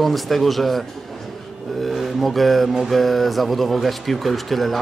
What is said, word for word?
Z tego, że y, mogę, mogę zawodowo grać w piłkę już tyle lat.